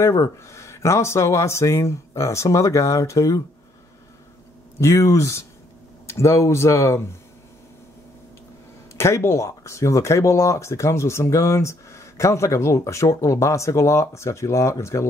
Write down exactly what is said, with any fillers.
whatever. And also, I seen uh, some other guy or two use those um, cable locks. You know, the cable locks that comes with some guns. Kind of like a little, a short little bicycle lock. It's got your lock and it's got a little